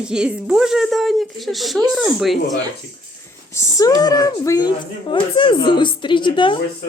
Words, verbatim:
Єсть, Боже, Данік, що робить? Що робить? Оце зустріч, да?